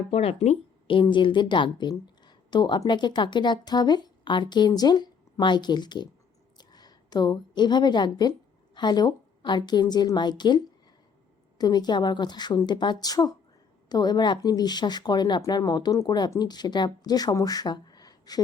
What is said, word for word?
তারপর আপনি এঞ্জেলদের ডাকবেন। তো আপনাকে কাকে ডাকতে হবে? আর্কেঞ্জেল মাইকেলকে। তো এইভাবে ডাকবেন, হ্যালো আর্কেঞ্জেল মাইকেল, তুমি কি আমার কথা শুনতে পাচ্ছ? তো এবার আপনি বিশ্বাস করেন আপনার মতন করে, আপনি সেটা যে সমস্যা